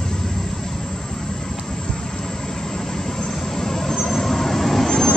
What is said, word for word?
(no speech)